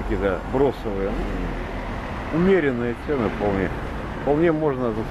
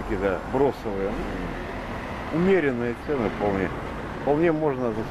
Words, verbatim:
Да, бросовые, умеренные цены вполне. Вполне можно